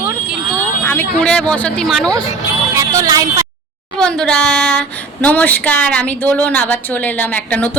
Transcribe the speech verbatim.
কিন্তু আমি কুড়ে বসতি মানুষ, এত লাইন। বন্ধুরা নমস্কার, আমি দোলন আবার চলে এলাম একটা নতুন